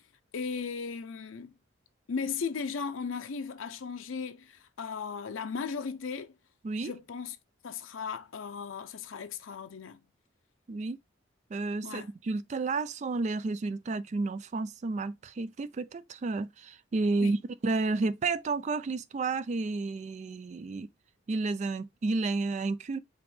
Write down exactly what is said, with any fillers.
Et, mais si déjà on arrive à changer euh, la majorité, je Oui, pense que ça sera, euh, ça sera extraordinaire. oui. Euh, ces Ouais. adultes-là sont les résultats d'une enfance maltraitée, peut-être, euh, et Oui. ils euh, répètent encore l'histoire et ils les in- ils les inculpent.